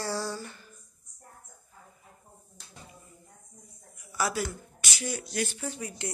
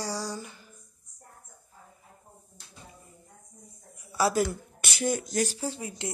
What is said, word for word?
I've been, this supposed to be